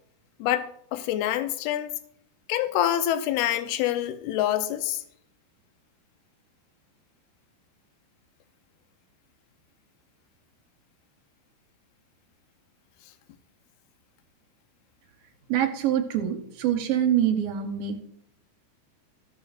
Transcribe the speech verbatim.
But a finance stress can cause a financial losses. That's so true. Social media make